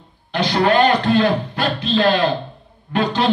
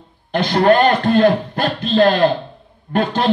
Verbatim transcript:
أشواقي الثكلى بقلب